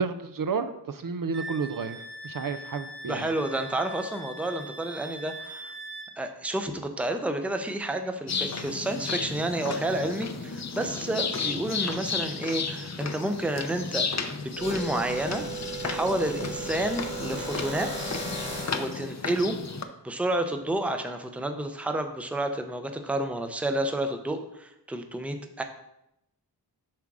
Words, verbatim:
تاخد الزرار تصميم المدينة كله اتغير. مش عارف حابب ده ايه. حلو ده. انت عارف اصلا موضوع الانتقال الآني ده، آه، شفت كنت قريت قبل كده في حاجه في الفيك في الساينس فيكشن، يعني هو خيال علمي، بس بيقولوا ان مثلا ايه، انت ممكن ان انت بطول معينه تحول الانسان لفوتونات وتنقله بسرعه الضوء، عشان الفوتونات بتتحرك بسرعه الموجات الكهرومغناطيسيه اللي هي سرعه الضوء ثلاثمية